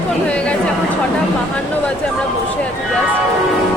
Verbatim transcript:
হয়ে গেছে, এখন ছটা বাহান্ন বাজে, আমরা বসে আছি জাস্ট